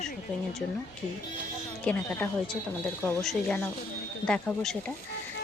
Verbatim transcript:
শপিংয়ের জন্য কি কেনাকাটা হয়েছে তোমাদেরকে অবশ্যই জানাবো, দেখাবো সেটা।